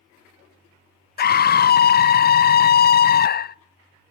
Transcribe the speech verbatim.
(no speech)